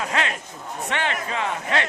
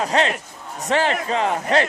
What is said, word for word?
Hey! Zeca! Hey!